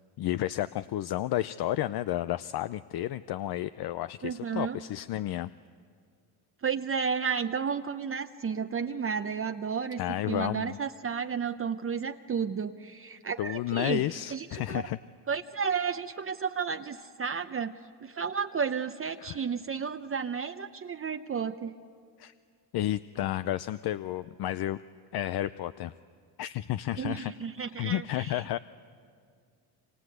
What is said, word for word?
E aí vai ser a conclusão da história, né? Da, da saga inteira. Então aí eu acho que esse é o top, esse Uhum. cineminha. Pois é, ah, então vamos combinar assim, já tô animada. Eu adoro esse Ai, filme, adoro vamos. essa saga, né? O Tom Cruise é tudo. Agora Tu, não é aqui, a isso? gente, come- pois é, a gente começou a falar de saga. Me fala uma coisa, você é time Senhor dos Anéis ou time Harry Potter? Eita, agora você me pegou. Mas eu. É Harry Potter.